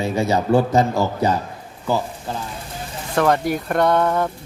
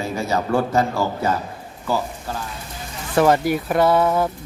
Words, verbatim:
ขยับรถท่านออกจากเกาะกลางสวัสดีครับ